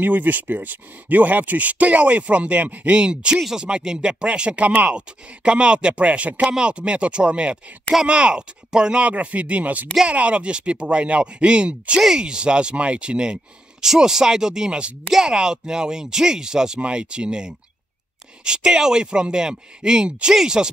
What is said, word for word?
you evil spirits. You have to stay away from them in Jesus' mighty name. Depression, come out. Come out, depression. Come out, mental torment. Come out, pornography demons. Get out of these people right now in Jesus' mighty name. Suicidal demons, get out now in Jesus' mighty name. Stay away from them in Jesus'